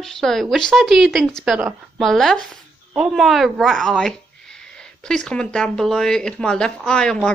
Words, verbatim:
So, which side do you think is better? My left or my right eye? Please comment down below if my left eye or my